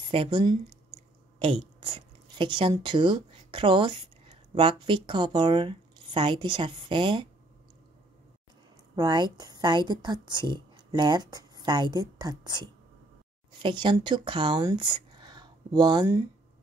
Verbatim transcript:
seven, eight. Section two, cross, rock recover, side chasse, right side touch, left side touch. Section two counts one,